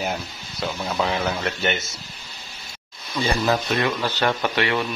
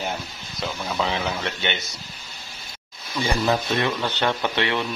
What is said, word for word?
Ayan. So, mga abangan lang ulit guys. Ayan, natuyo na siya. Patuyo